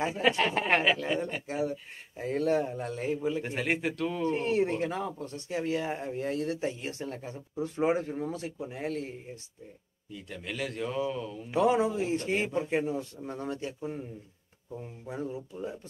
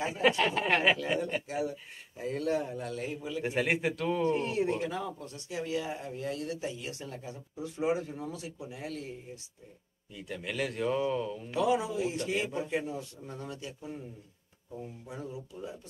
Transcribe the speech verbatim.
Ahí la, la ley fue la que... ¿Te saliste tú? Sí, dije, no, pues es que había, había ahí detalles en la casa. Cruz Flores, firmamos ahí con él y este... Y también les dio un... No, no, y sí, porque nos, nos metía con, con buenos grupos, pues